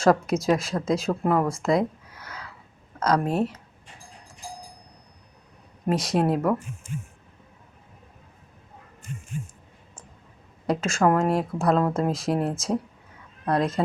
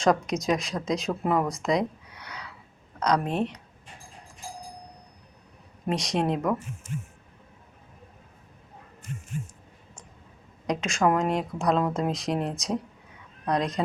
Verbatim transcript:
সব কিছু একসাথে শুকনো অবস্থায় আমি মিশিয়ে নেব। একটু সময় নিয়ে খুব ভালো মতো মিশিয়ে নিয়েছি। আর এখানে